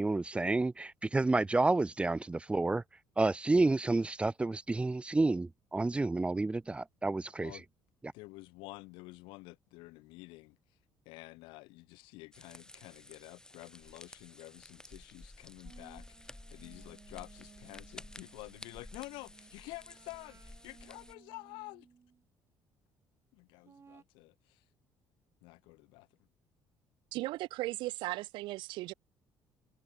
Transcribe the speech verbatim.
was saying because my jaw was down to the floor, uh, seeing some of the stuff that was being seen on Zoom, and I'll leave it at that. That was crazy. Well, yeah. There was one. There was one that they're in a meeting, and uh, you just see a guy kind of get up, grabbing lotion, grabbing some tissues, coming back, and he just like drops his pants, and people on the meeting like, "No, no, your camera's on. Your camera's on." The guy was about to not go to the bathroom. Do you know what the craziest, saddest thing is too?